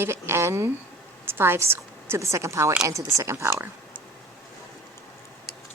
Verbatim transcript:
n five to the second power, n to the second power.